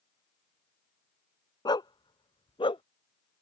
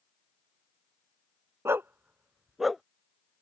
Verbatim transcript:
(no speech)